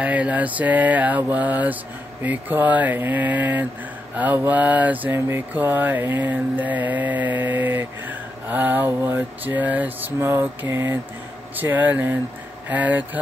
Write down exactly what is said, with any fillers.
Let's say I was recording, I wasn't recording late. I was just smoking, chilling, had a